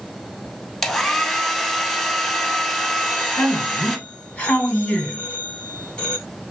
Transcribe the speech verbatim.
Hello, how are you?